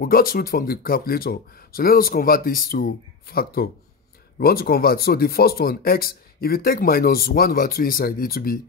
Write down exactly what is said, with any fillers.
We got root from the calculator. So let us convert this to factor. We want to convert. So the first one, x, if you take minus one over two inside, it will be